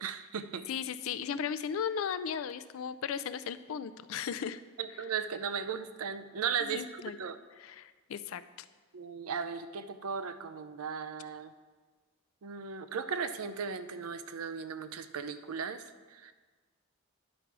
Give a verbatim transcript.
Sí, sí, sí. Y siempre me dicen, no, no da miedo. Y es como, pero ese no es el punto. Entonces que no me gustan, no las Exacto. disfruto. Exacto. Y a ver, ¿qué te puedo recomendar? Mm, creo que recientemente no he estado viendo muchas películas.